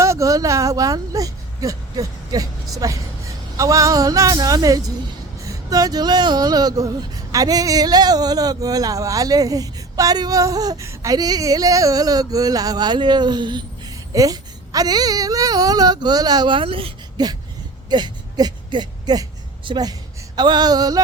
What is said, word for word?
go la one day, I want a meji. Don't you let go? I didn't let go la vale. Pariwo, I didn't let go la vale. Eh, I didn't let go la vale. Get, get, get, get, get. I want